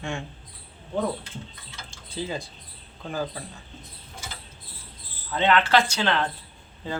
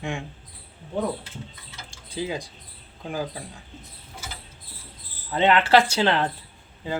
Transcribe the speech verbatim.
হুম বড় ঠিক আছে, কোনো ব্যাপার না। আরে আটকাচ্ছে না।